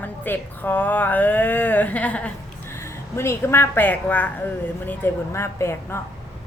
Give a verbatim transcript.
มันเจ็บคอเออมื้อนี้ก็มาแปลกว่ะเออมื้อนี้ใจบุญมาแปลกเนาะ